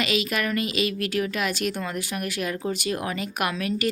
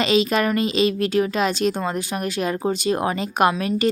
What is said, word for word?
এই কারণেই এই ভিডিওটা আজকে তোমাদের সঙ্গে শেয়ার করছি। অনেক কমেন্টে